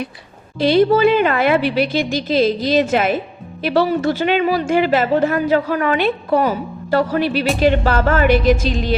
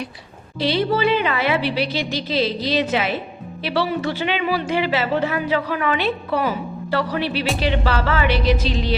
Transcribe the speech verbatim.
এই বলে রায়া বিবেকের দিকে এগিয়ে যায় এবং দুজনের মধ্যে ব্যবধান যখন অনেক কম তখনই বিবেকের বাবা রেগে চিল্লিয়ে